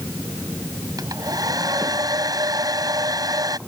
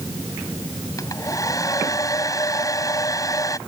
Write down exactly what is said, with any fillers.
(no speech)